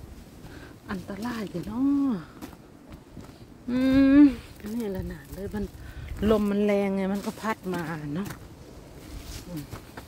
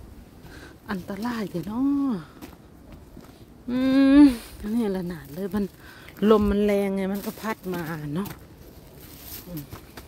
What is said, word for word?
อันตรายเลยเนาะอืมนี่แหละหนาเลยมันลมมันแรงไงมันก็พัดมาเนาะ